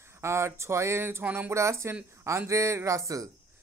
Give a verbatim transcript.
আর ছয়ে ছ নম্বরে আসছেন আন্দ্রে রাসেল।